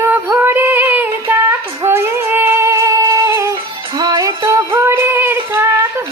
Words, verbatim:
ভোরের কাক হয়ে হয়তো ভোরের কাক